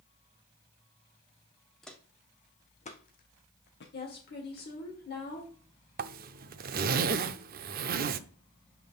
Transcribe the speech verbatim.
Yes, pretty soon now.